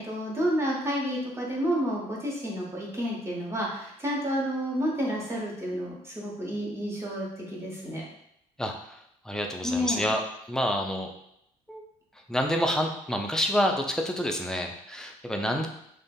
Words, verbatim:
えっと、どんな会議とかでも、もうご自身のこう意見っていうのは、ちゃんとあの、持ってらっしゃるっていうのすごくいい印象的ですね。あ、ありがとうございます。いええ。や、まあ、あの、なんでもはんま、昔はどっちかっていうとですね、やっぱりなん